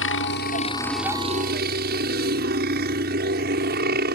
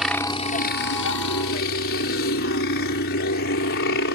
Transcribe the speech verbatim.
(no speech)